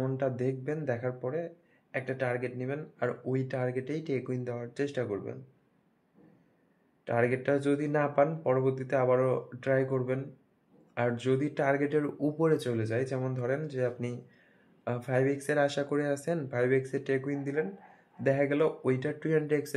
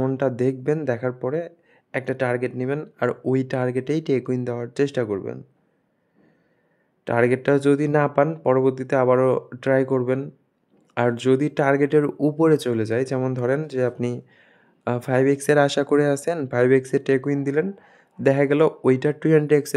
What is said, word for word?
মনটা দেখবেন, দেখার পরে একটা টার্গেট নেবেন আর ওই টার্গেটেই টেক উইন দেওয়ার চেষ্টা করবেন। টার্গেটটা যদি না পান পরবর্তীতে আবারও ট্রাই করবেন। আর যদি টার্গেটের উপরে চলে যায়, যেমন ধরেন যে আপনি ফাইভ এক্সের আশা করে আছেন, ফাইভ এক্সের টেক উইন দিলেন, দেখা গেল ওইটা টোয়েন্টি এক্সের